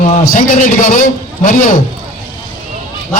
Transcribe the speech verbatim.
శంకర్ రెడ్డి గారు మరియు